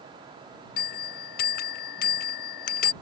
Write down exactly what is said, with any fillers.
(no speech)